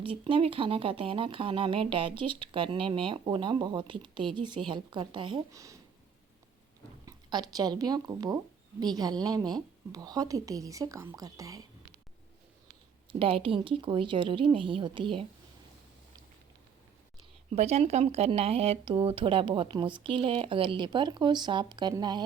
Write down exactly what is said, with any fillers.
जितना भी खाना खाते हैं ना, खाना में डाइजेस्ट करने में वो ना बहुत ही तेज़ी से हेल्प करता है और चर्बियों को वो पिघलने में बहुत ही तेज़ी से काम करता है। डाइटिंग की कोई ज़रूरी नहीं होती है। वज़न कम करना है तो थोड़ा बहुत मुश्किल है। अगर लिवर को साफ़ करना है